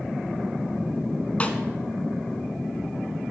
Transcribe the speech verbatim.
(no speech)